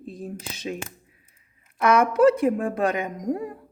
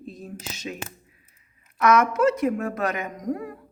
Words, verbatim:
інший. А потім ми беремо